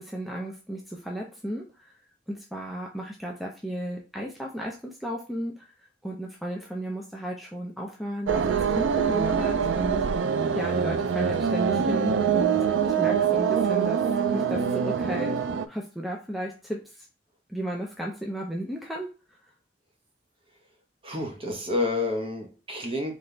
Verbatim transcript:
bisschen Angst, mich zu verletzen. Und zwar mache ich gerade sehr viel Eislaufen, Eiskunstlaufen und eine Freundin von mir musste halt schon aufhören, weil sie das Kind bekommen hat und ja, die Leute fallen halt ständig hin und ich merke so ein bisschen, dass mich das zurückhält. Hast du da vielleicht Tipps, wie man das Ganze überwinden kann? Puh, das ähm, klingt